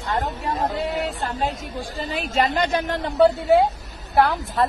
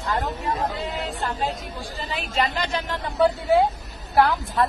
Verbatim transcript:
आरोग्यामध्ये सांगायची गोष्ट नाही. ज्यांना ज्यांना नंबर दिले काम झालं.